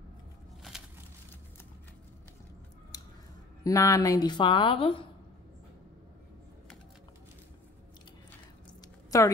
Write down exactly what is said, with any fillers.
nine ninety-five,